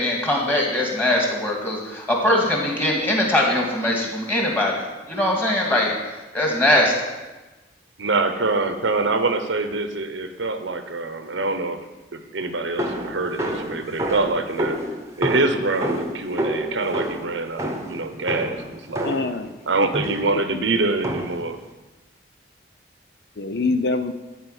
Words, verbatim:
then come back, that's nasty work, because a person can be getting any type of information from anybody. You know what I'm saying? Like, that's nasty. Nah, Con, Con, I want to say this, it, it felt like, um, and I don't know if anybody else heard it this way, but it felt like in, the, in his round of Q and A, it kind of like he ran out of, you know, gas. It's like, mm-hmm. I don't think he wanted to be there anymore. Yeah, he never,